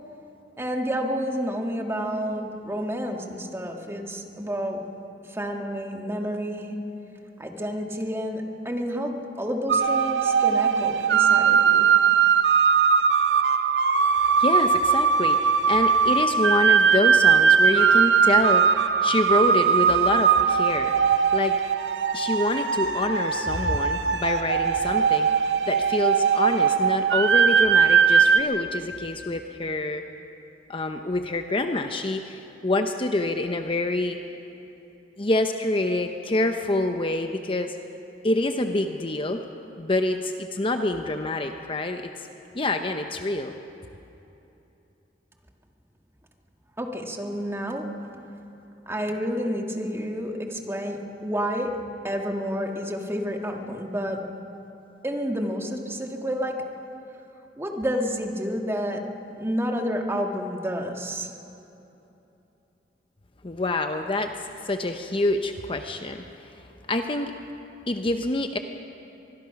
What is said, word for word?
And Diablo isn't only about romance and stuff, it's about family, memory, identity, and I mean how all of those things can echo inside of you. Yes, exactly. And it is one of those songs where you can tell she wrote it with a lot of care. Like, she wanted to honor someone by writing something that feels honest, not overly dramatic, just real, which is the case with her um, with her grandma. She wants to do it in a very, yes, creative, careful way because it is a big deal, but it's it's not being dramatic, right? It's, yeah, again, it's real. Okay, so now I really need to hear you explain why Evermore is your favorite album, but in the most specific way, like, what does it do that not other album does? Wow, that's such a huge question. I think it gives me